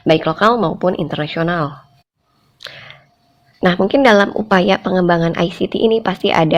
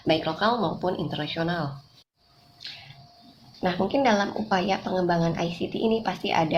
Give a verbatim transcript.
baik lokal maupun internasional. Nah, mungkin dalam upaya pengembangan I C T ini pasti ada